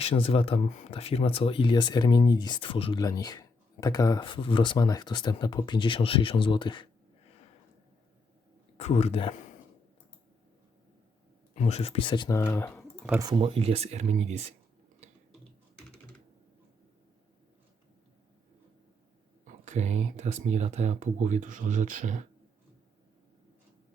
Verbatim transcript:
jak się nazywa tam ta firma, co Ilias Ermenidis stworzył dla nich. Taka w Rossmanach dostępna po pięćdziesiąt sześćdziesiąt złotych. Kurde. Muszę wpisać na Parfumo Ilias Ermenidis. Okej, okay, teraz mi latają po głowie dużo rzeczy.